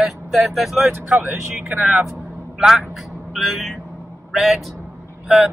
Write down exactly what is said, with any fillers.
There's, there, there's loads of colours. You can have black, blue, red, purple.